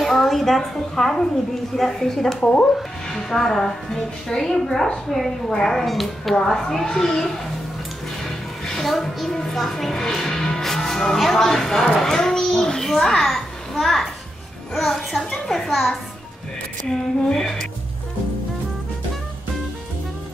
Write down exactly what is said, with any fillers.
Ollie, that's the cavity. Do you see that? Do you see the hole? You gotta make sure you brush where you were and you floss your teeth. I don't even floss my teeth. Well, I, don't need, I don't need brush. brush. Well, sometimes I floss. Mm-hmm.